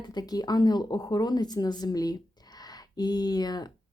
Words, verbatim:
такий ангел-охоронець на землі. І